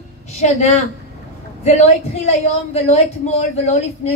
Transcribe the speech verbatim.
שנה. זה לא התחיל היום ולא אתמול ולא לפני